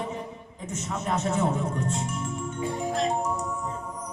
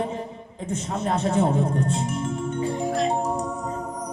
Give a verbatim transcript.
একটু সামনে আসার জন্য অনুরোধ করছি।